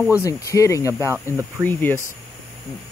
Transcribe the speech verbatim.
I wasn't kidding about in the previous